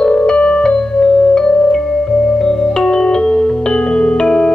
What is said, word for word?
(no speech)